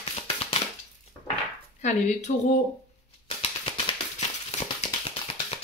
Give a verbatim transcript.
Allez les taureaux,